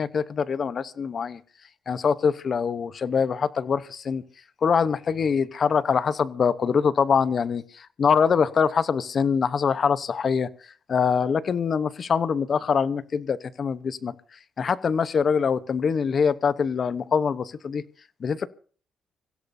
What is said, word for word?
كده كده الرياضة ملهاش سن معين، يعني سواء طفل أو شباب أو حتى كبار في السن، كل واحد محتاج يتحرك على حسب قدرته طبعا. يعني نوع الرياضة بيختلف حسب السن، حسب الحالة الصحية. آه لكن مفيش عمر متأخر على إنك تبدأ تهتم بجسمك. يعني حتى المشي يا راجل أو التمرين اللي هي بتاعت المقاومة البسيطة دي بتفرق